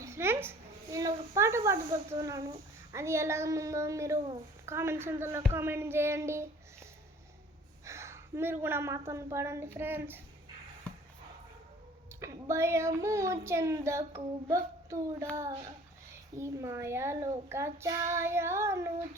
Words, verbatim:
Friends, నేను ఒక పాట పాడబోతున్నాను. అది ఎలా ఉందో మీరు కామెంట్ సెంటర్లో కామెంట్ చేయండి. మీరు కూడా మాతో పాడండి ఫ్రెండ్స్. భయము చెందకు భక్తుడా, ఈ మాయాలోక ఛాయను